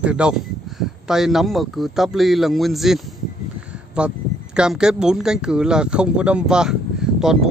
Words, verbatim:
từ đầu. Tay nắm ở cử táp ly là nguyên zin và cam kết bốn cánh cử là không có đâm va. Toàn bộ